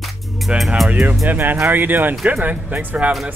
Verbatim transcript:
Ben, how are you? Good, man. How are you doing? Good, man. Thanks for having us.